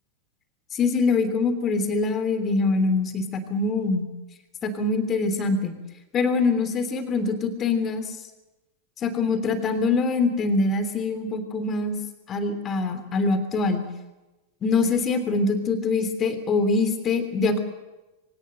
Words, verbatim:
Sí, sí, lo vi como por ese lado y dije, bueno, no, sí, está como, está como interesante. Pero bueno, no sé si de pronto tú tengas, o sea, como tratándolo de entender así un poco más al, a, a lo actual. No sé si de pronto tú tuviste o viste, de, ac-